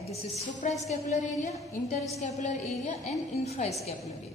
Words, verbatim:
This is suprascapular area, interscapular area and infrascapular area.